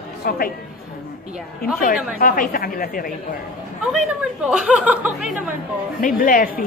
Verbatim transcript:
Okay. Yeah. In okay short, naman. Okay sa kanila si Raver. Okay naman po. Okay naman po. May blessing.